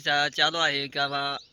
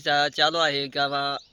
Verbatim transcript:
चालू आहे किंवा